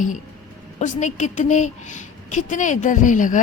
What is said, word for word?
उसने कितने कितने दर्रे लगाए।